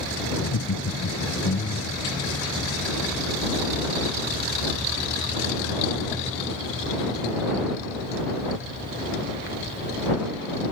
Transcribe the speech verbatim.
(no speech)